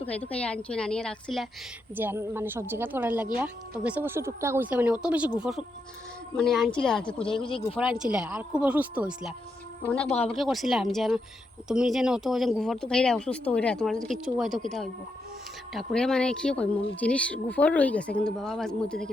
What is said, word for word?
টুকাই টুকাই আনছুন আনিয়ে রাখছিলা যে মানে সবজি গাছ করার লাগিয়া তো গেছে বস্তু টুকটাক হয়েছে মানে অত বেশি গুফর মানে আনছিলে আর কুজাই কুজাই গুফর আনছিলে আর খুব অসুস্থ হয়েছিলা অনেক বকাবকি করছিলাম যে তুমি যেন অত যেন গুফর টুকাইরা অসুস্থ হইরা তোমার যদি কিচ্ছু হয়তো কিতা হইব ঠাকুরে মানে কি কইম জিনিস গুফর রয়ে গেছে কিন্তু বাবা মধ্যে